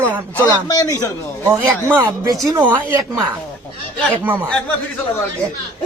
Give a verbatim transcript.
একমা বেশি নয় একমা একমা একমা ফ্রি চালাবো